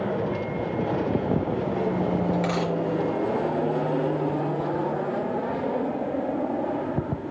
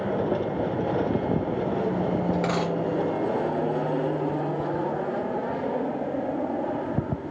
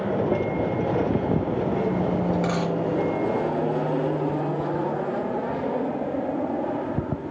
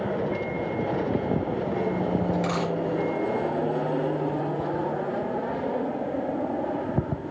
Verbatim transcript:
(no speech)